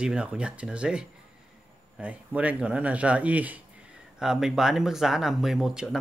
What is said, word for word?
gì nào cũng nhặt cho nó dễ. Đấy, model của nó là R I, à, mình bán đến mức giá là mười một triệu năm